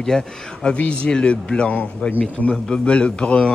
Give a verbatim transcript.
A visé le blanc, mettons le brun.